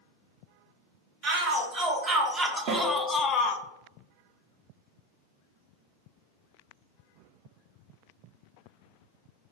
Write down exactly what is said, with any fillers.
Ow, ow, ow, ow, ow, ow.